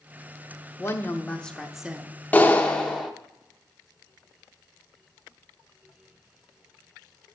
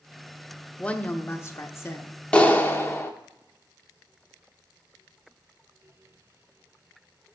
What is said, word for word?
one young muskrat said.